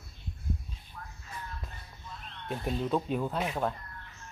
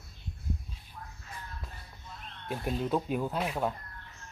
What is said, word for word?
trên kênh YouTube Dưa Hấu Thái các bạn.